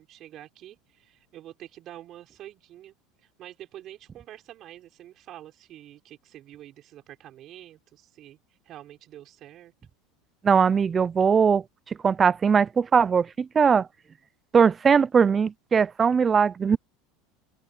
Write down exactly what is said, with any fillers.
chegar aqui, eu vou ter que dar uma saidinha. Mas depois a gente conversa mais, aí você me fala se o que, que você viu aí desses apartamentos, se realmente deu certo. Não, amiga, eu vou te contar assim, mas por favor, fica torcendo por mim, que é só um milagre.